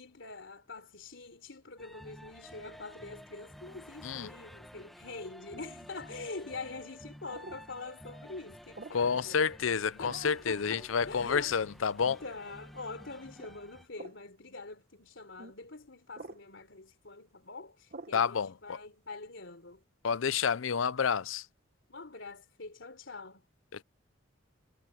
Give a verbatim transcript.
pra, pra assistir, tinha o programa mesmo de enxergar quatro e as crianças não existem, hum. rende. E aí a gente volta pra falar sobre isso. Com certeza, com certeza. A gente vai conversando, tá bom? Tá. Ó, tô me chamando, Fê, mas obrigada por ter me chamado. Depois você me passa a minha marca nesse fone, tá bom? E tá bom. Vai alinhando. Pode deixar, Mi, um abraço. Um abraço, Fê. Tchau, tchau.